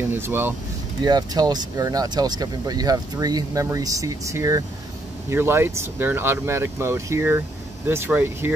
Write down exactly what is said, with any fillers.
as well. You have teles or not telescoping, but you have three memory seats here. Your lights, they're in automatic mode here. This right here